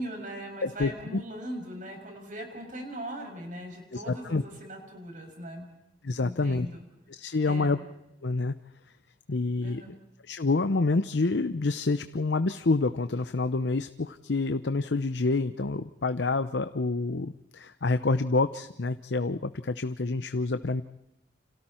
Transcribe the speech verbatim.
né, É mas vai porque acumulando, né, quando vê a conta é enorme, né, de todas as Exatamente. assinaturas, né. Exatamente. Entendo. Esse é o maior É. problema, né. E Aham. chegou a momentos de de ser, tipo, um absurdo a conta no final do mês, porque eu também sou DJ, então eu pagava o a Rekordbox, né, que é o aplicativo que a gente usa pra